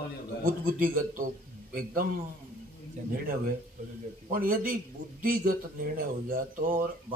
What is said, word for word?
बुद्धिगत तो एकदम निर्णय हुए, पर यदि बुद्धिगत निर्णय हो जाए तो